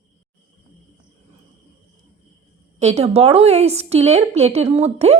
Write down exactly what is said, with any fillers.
এটা বড় এই স্টিলের প্লেটের মধ্যে